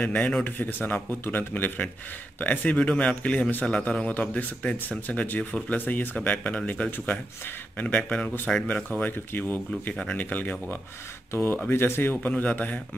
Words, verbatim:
नए नोटिफिकेशन आपको तुरंत मिले फ्रेंड। तो ऐसे वीडियो मैं आपके लिए हमेशा लाता रहूँगा। तो आप देख सकते हैं सैमसंग का जी फोर प्लस है, ये इसका बैक पैनल निकल चुका है। मैंने बैक पैनल को साइड में रखा हुआ है क्योंकि वो ग्लू के कारण निकल गया होगा। तो अभी जैसे ही ओपन हो जाता है